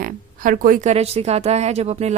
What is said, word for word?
हर कोई करेज दिखाता है जब अपने